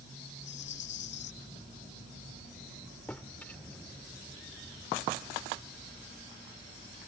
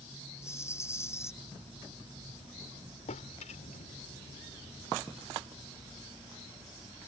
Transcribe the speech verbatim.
(no speech)